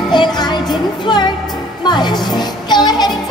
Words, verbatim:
And I didn't flirt much. Go ahead and